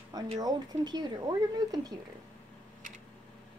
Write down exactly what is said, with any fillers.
on your old computer or your new computer.